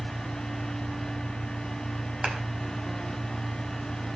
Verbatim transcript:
(no speech)